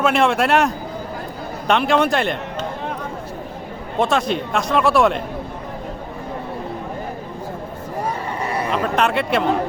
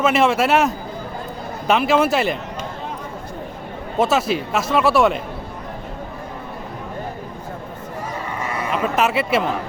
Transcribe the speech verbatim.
কোরবানি হবে তাই না? দাম কেমন চাইলে? পঁচাশি। কাস্টমার কত বলে? আপনার টার্গেট কেমন?